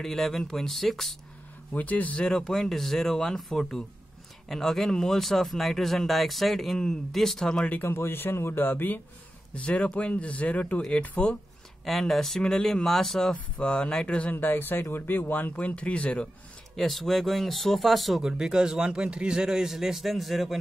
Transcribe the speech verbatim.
eleven point six, which is zero point zero one four two. And again moles of nitrogen dioxide in this thermal decomposition would uh, be zero point zero two eight four, and uh, similarly mass of uh, nitrogen dioxide would be one point three zero. Yes, we are going so far so good, because one point three zero is less than zero point